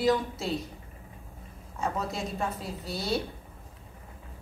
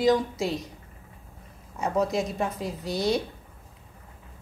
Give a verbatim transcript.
Iam ter. Aí eu botei aqui pra ferver.